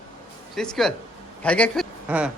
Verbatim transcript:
She's good. Kai kai good. Huh.